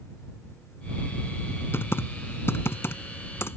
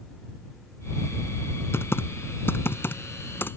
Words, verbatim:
(no speech)